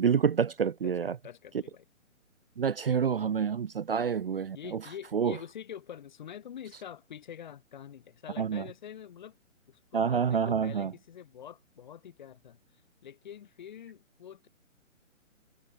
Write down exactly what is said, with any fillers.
दिल को टच करती है टच यार टच कि करती है भाई। ना छेड़ो हमें, हम सताए हुए ये हैं। ये उफ ये ओह! उसी के ऊपर सुना है तुमने इसका पीछे का कहानी? ऐसा हाँ, लगता है हाँ। जैसे मतलब उसको हाँ, हाँ, मरने हाँ, से हाँ, पहले हाँ। किसी से बहुत बहुत ही प्यार था, लेकिन फिर वो